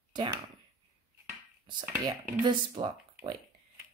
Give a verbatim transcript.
down. So yeah, this block, wait.